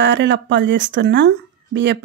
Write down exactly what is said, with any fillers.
గారెలు అప్పాలు చేస్తున్నా. బియ్య